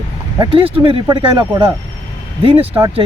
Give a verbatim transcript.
At least మీరు ఇప్పటికైనా కూడా దీన్ని స్టార్ట్ చేయండి.